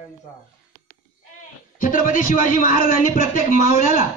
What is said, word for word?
छत्रपती शिवाजी महाराजांनी प्रत्येक मावळ्याला